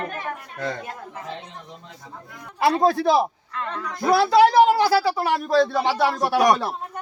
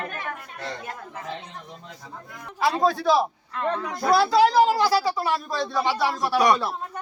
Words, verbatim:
আমি কইছি তো শুনুন তো আমার বাসাতে তো আমি কই দিলাম আজ আমি কথা বললাম